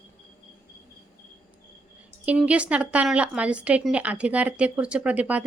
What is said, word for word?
inquest നടത്താനുള്ള മജിസ്ട്രേറ്റിന്റെ അധികാരത്തെക്കുറിച്ച് പ്രതിപാദിക്കുന്ന